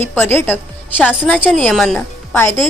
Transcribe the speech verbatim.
पर्यटक शासनाच्या नियमांना पायदळी